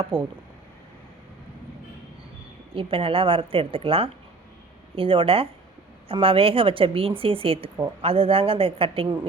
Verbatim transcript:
போதும். இப்போ நல்லா வறுத்து எடுத்துக்கலாம். இதோட நம்ம வேக வச்ச பீன்ஸையும் சேர்த்துக்குவோம். அது தாங்க அந்த கட்டிங்